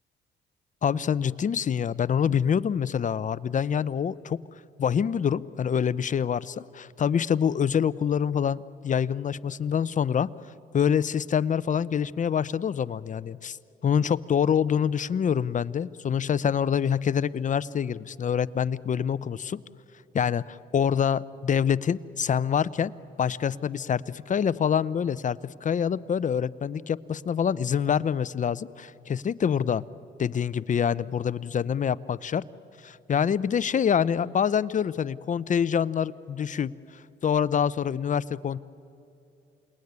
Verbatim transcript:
Abi sen ciddi misin ya? Ben onu bilmiyordum mesela. Harbiden yani o çok vahim bir durum. Hani öyle bir şey varsa. Tabii işte bu özel okulların falan yaygınlaşmasından sonra böyle sistemler falan gelişmeye başladı o zaman yani. Bunun çok doğru olduğunu düşünmüyorum ben de. Sonuçta sen orada bir hak ederek üniversiteye girmişsin. Öğretmenlik bölümü okumuşsun. Yani orada devletin sen varken başkasına bir sertifikayla falan böyle sertifikayı alıp böyle öğretmenlik yapmasına falan izin vermemesi lazım. Kesinlikle burada dediğin gibi yani burada bir düzenleme yapmak şart. Yani bir de şey yani bazen diyoruz hani kontenjanlar düşük. Sonra daha sonra üniversite